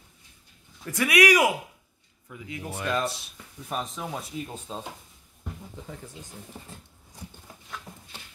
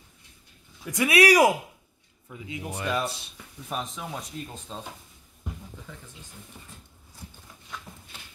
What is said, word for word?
It's an eagle! For the Eagle what? Scout. We found so much eagle stuff. What the heck is this thing?